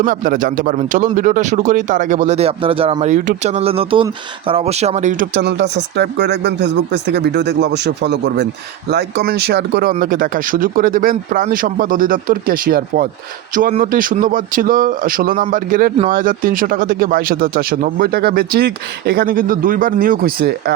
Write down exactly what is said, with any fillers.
আপনারা জানতে পারবেন। চলুন ভিডিওটা শুরু করি। তার আগে বলে দিই, আপনারা যারা আমার ইউটিউব চ্যানেলে নতুন তারা অবশ্যই আমার ইউটিউব চ্যানেলটা সাবস্ক্রাইব করে রাখবেন। ফেসবুক পেজ থেকে ভিডিও দেখলে অবশ্যই ফলো করবেন। লাইক কমেন্ট শেয়ার করে অন্যকে দেখার সুযোগ করে দেবেন। প্রাণী সম্পদ অধিদপ্তর ক্যাশিয়ার পদ চুয়ান্নটি শূন্যপদ ছিল। ষোলো নাম্বার গ্রেড নয় হাজার তিনশো টাকা থেকে বাইশ হাজার চারশো নব্বই টাকা বেচিক। এখানে কিন্তু দুইবার নিয়োগ হয়েছে।